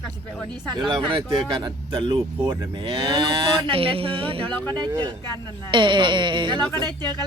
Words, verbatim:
ก็สิไปออดิชั่นเดี๋ยวเราก็ได้เจอกันแต่รูปโพสต์นะแม่รูปโพสต์นั่นแหละเธอเดี๋ยวเราก็ได้เจอกันนั่นแหละเดี๋ยวเราก็ได้เจอกัน